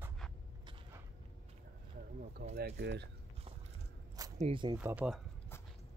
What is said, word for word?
I'm gonna call that good. What do you think, Papa?